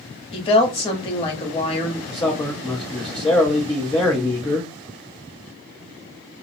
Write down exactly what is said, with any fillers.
He felt something like a wire supper must necessarily be very meager.